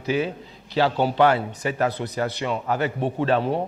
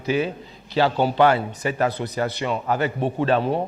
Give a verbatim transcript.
qui accompagne cette association avec beaucoup d'amour.